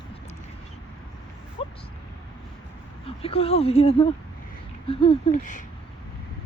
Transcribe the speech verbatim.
Ops. Oh, ik wil weer.